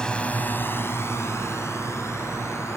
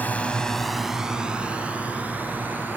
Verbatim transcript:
(no speech)